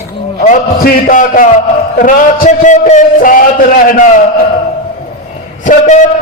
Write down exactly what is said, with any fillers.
अब सीता का राक्षसों के साथ रहना सदा